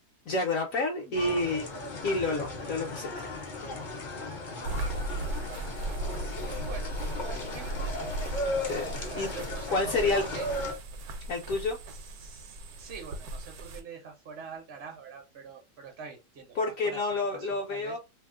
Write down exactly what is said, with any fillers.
Jack Draper y, y Lolo, Lolo Peseta. ¿Y cuál sería el, el tuyo? Sí, bueno, no sé por qué le dejas fuera al carajo, ¿verdad? Pero, pero está bien. Entiendo. Porque no lo, lo veo